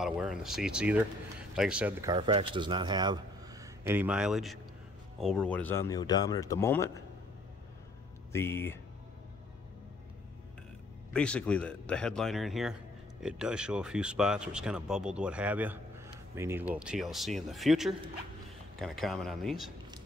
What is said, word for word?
A lot of wear in the seats either. Like I said, the Carfax does not have any mileage over what is on the odometer at the moment. The basically the, the headliner in here, it does show a few spots where it's kind of bubbled, what have you. May need a little T L C in the future. Kind of comment on these.